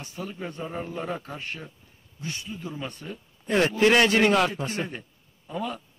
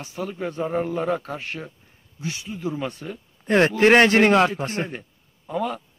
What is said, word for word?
hastalık ve zararlılara karşı güçlü durması, evet, direncinin artması. Etkiledi. Ama